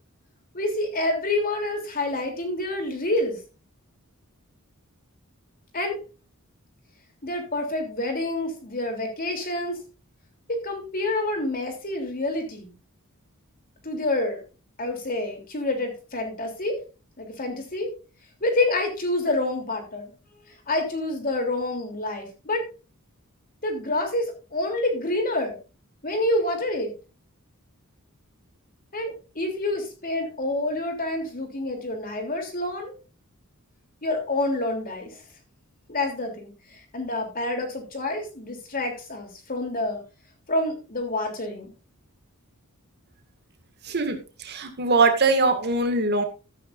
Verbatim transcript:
We see everyone else highlighting their reels and their perfect weddings, their vacations. We compare our messy reality to their, I would say, curated fantasy, like a fantasy. We think I choose the wrong partner, I choose the wrong life, but the grass is only greener when you water it. And if you spend all your times looking at your neighbor's lawn, your own lawn dies. That's the thing. And the paradox of choice distracts us from the from the watering. Water your own lawn.